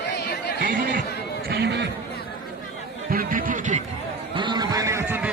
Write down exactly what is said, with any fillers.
এই যে খেলবে দ্বিতীয় কিক